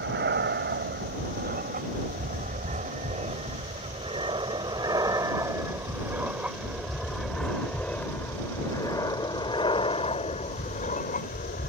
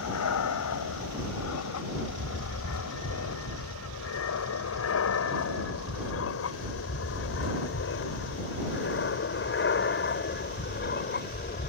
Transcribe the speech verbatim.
(no speech)